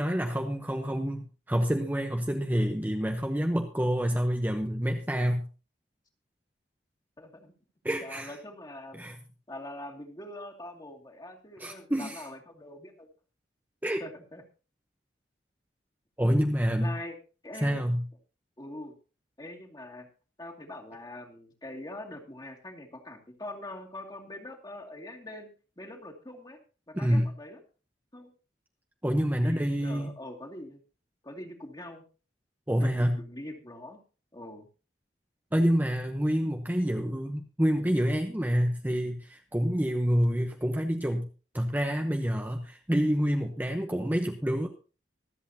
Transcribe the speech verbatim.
nói là không không không học sinh ngoan, học sinh hiền gì mà không dám bật cô, rồi sao bây giờ mét tao. Thì à, nói chung là là là, là mình cứ to mồm vậy á, chứ đám nào mày không đâu biết đâu. Ủa nhưng mà Này, ê, sao? ừ, ê nhưng mà tao thấy bảo là cái ờ, đợt mùa hè xanh này có cả cái con ờ, con con bên lớp ờ, ấy anh bên bên lớp luật thung ấy, và Ừ. tao ghét bọn đấy lắm. Không, Ủa nhưng mà nó đi. ờ ờ, có gì có gì đi cùng nhau, Ủa vậy đừng hả? đừng đi cùng nó. Ờ, Ờ nhưng mà nguyên một cái dự nguyên một cái dự án mà thì cũng nhiều người cũng phải đi chụp. Thật ra bây giờ đi nguyên một đám cũng mấy chục đứa,